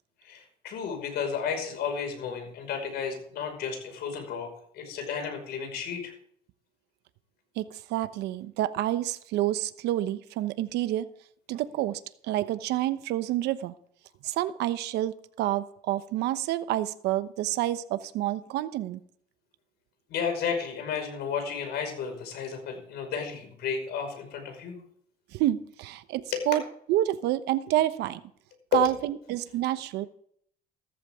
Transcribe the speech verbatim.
True, because the ice is always moving. Antarctica is not just a frozen rock, it's a dynamic living sheet. Exactly. The ice flows slowly from the interior to the coast like a giant frozen river. Some ice shelves carve off massive icebergs the size of small continents. Yeah, exactly. Imagine watching an iceberg the size of a you know Delhi break off in front of you. It's both beautiful and terrifying. Carving is natural,